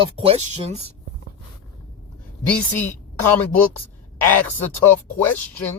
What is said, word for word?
of questions. D C Comic Books asks a tough question.